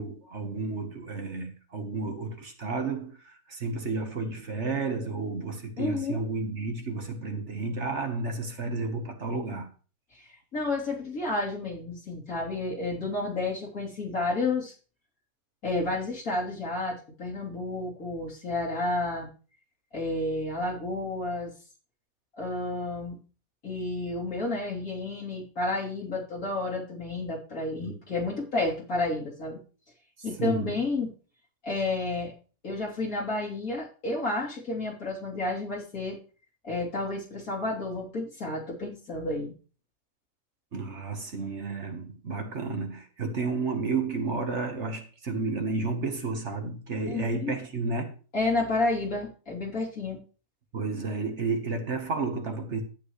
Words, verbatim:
algum outro, eh, algum outro estado? Assim, você já foi de férias ou você tem, assim, Uhum. algo em mente que você pretende: "Ah, nessas férias eu vou para tal lugar"? Não, eu sempre viajo mesmo, assim, sabe. Eh, do Nordeste eu conheci vários, eh, vários estados já, tipo Pernambuco, Ceará, eh, Alagoas, hã, e o meu, né, R N, Paraíba, toda hora também dá pra ir, porque é muito perto Paraíba, sabe. E Sim. também, eh, eu já fui na Bahia, eu acho que a minha próxima viagem vai ser, eh, talvez pra Salvador, vou pensar, tô pensando aí. Ah, sim, é bacana. Eu tenho um amigo que mora, eu acho que, se eu não me engano, é em João Pessoa, sabe, que é é aí Uhum. pertinho, né? É, na Paraíba, é bem pertinho. Pois é, ele ele ele até falou que eu estava